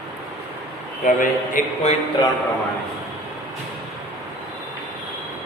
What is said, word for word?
હવે એક પોઈન્ટ ત્રણ પ્રમાણે